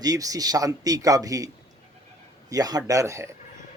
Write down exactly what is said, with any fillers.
अजीब सी शांति का भी यहाँ डर है।